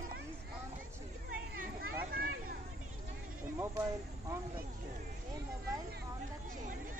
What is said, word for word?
A mobile on the chair. A mobile on the chair.